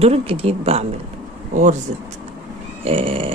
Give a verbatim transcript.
الدور الجديد بعمل غرزة